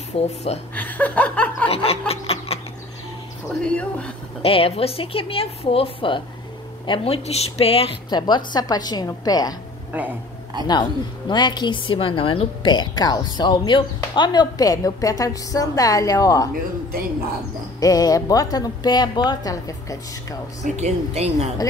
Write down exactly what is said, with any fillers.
Fofa. Foi eu. É, você que é minha fofa. É muito esperta. Bota o sapatinho no pé. É. Aqui. Não, não é aqui em cima não, é no pé, calça. Ó, o meu, ó meu pé, meu pé tá de sandália, ó. O meu não tem nada. É, bota no pé, bota, ela quer ficar descalça. Porque não tem nada. Olha